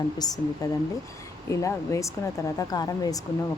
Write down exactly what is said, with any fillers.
అనిపిస్తుంది కదండి. ఇలా వేసుకున్న తర్వాత కారం వేసుకున్న